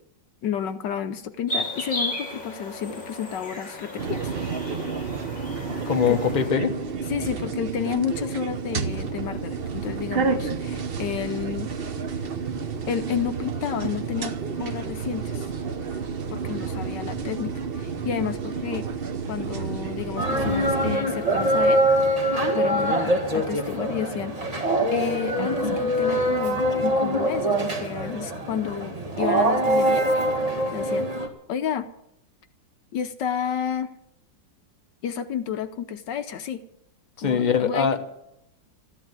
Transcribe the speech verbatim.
No lo nunca lo había visto pintar. Y segundo, porque el parcero siempre presentaba obras repetidas. ¿Como copia y pegue? Sí, sí, porque él tenía muchas obras de, de Margaret. Entonces, digamos, él, él, él no pintaba, él no tenía obras recientes, porque no sabía la técnica. Y además porque cuando, digamos, personas eh, cercanas a él, fueron a atestiguar y decían, eh, antes que él tenía como, como eso, porque a veces cuando iban a las galerías, decían, oiga, y esta, y esta pintura con qué está hecha, sí. Sí, Como, él, "Güey, ah,